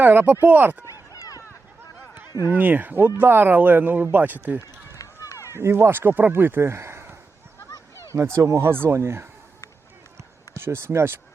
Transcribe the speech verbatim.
Рапопорт! Ні, удар, але, ну ви бачите, і важко пробити на цьому газоні. Щось м'яч